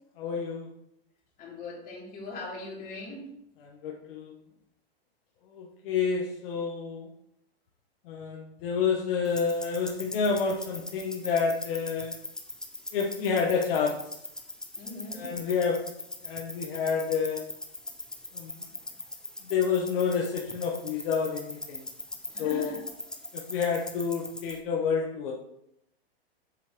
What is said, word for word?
How are you? I'm good, thank you. How are you doing? I'm good too. Okay, so uh, there was uh, I was thinking about something that uh, if we had a chance Mm-hmm. and we have and we had uh, um, there was no restriction of visa or anything. So if we had to take a world tour,